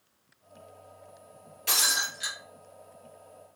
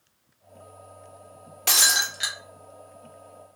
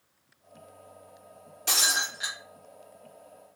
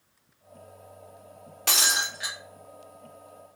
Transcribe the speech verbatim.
(no speech)